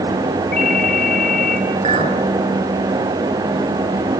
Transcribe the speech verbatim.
(no speech)